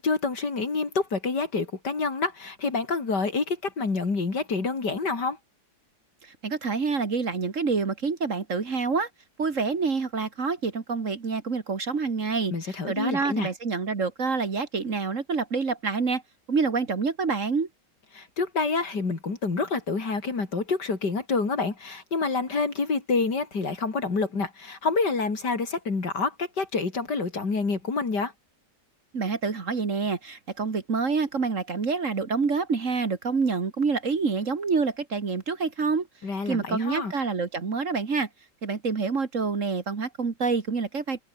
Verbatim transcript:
chưa từng suy nghĩ nghiêm túc về cái giá trị của cá nhân đó, thì bạn có gợi ý cái cách mà nhận diện giá trị đơn giản nào không? Bạn có thể ha là ghi lại những cái điều mà khiến cho bạn tự hào á, vui vẻ nè hoặc là khó chịu trong công việc nha, cũng như là cuộc sống hàng ngày. Mình sẽ thử Từ đó ghi đó lại thì nè. bạn sẽ nhận ra được á, là giá trị nào nó cứ lặp đi lặp lại nè, cũng như là quan trọng nhất với bạn. Trước đây á, thì mình cũng từng rất là tự hào khi mà tổ chức sự kiện ở trường á bạn, nhưng mà làm thêm chỉ vì tiền á, thì lại không có động lực nè. Không biết là làm sao để xác định rõ các giá trị trong cái lựa chọn nghề nghiệp của mình vậy? Bạn hãy tự hỏi vậy nè, là công việc mới á, có mang lại cảm giác là được đóng góp này ha, được công nhận cũng như là ý nghĩa giống như là cái trải nghiệm trước hay không? Ra Khi là mà vậy cân nhắc ha. á, là lựa chọn mới đó bạn ha, thì bạn tìm hiểu môi trường nè, văn hóa công ty cũng như là các vai